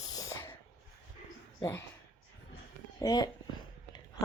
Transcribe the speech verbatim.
Ve